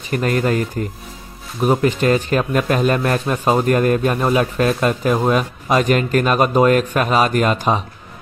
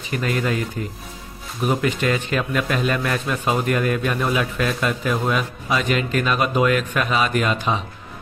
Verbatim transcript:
अच्छी नहीं रही थी। ग्रुप स्टेज के अपने पहले मैच में सऊदी अरेबिया ने उलटफेर करते हुए अर्जेंटीना को दो एक से हरा दिया था।